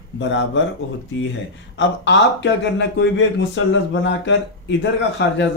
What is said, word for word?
बराबर होती है। अब आप क्या करना, कोई भी एक मुसल्लस बनाकर इधर का खारजा